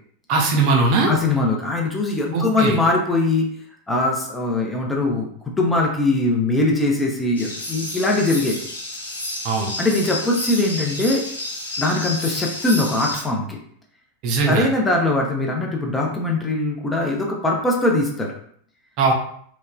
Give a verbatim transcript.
ఆ సినిమాలోనా? ఆ సినిమాలోకి. ఆయన చూసి ఓకే. ఎంతోమంది మారిపోయి ఆహ్, స్ ఆహ్, ఏమంటారు కుటుంబాలకి మేలు చేసేసి ఇ ఇలాంటివి జరిగాయి. అవును. అంటే నేను చెప్పొచ్చేదేంటంటే, దానికంత శక్తి ఉంది ఒక ఆర్ట్ ఫార్మ్‌కి. నిజంగా. సరైన దారిలో వాడితే మీరన్నట్టు ఇప్పుడు డాక్యుమెంటరీలు కూడా ఏదో ఒక పర్పస్‌తో తీస్తారు. అవు